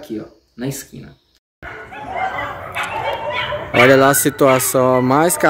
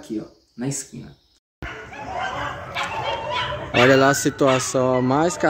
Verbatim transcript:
Aqui, ó, na esquina. Olha lá a situação mais